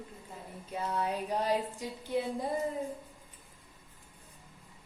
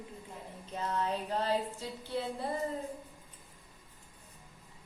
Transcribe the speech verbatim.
क्या आएगा इस चिट के अंदर।